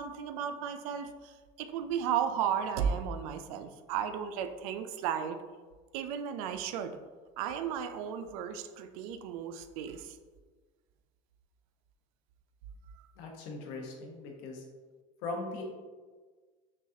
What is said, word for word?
something about myself, it would be how hard I am on myself. I don't let things slide, even when I should. I am my own worst critique most days. That's interesting because from the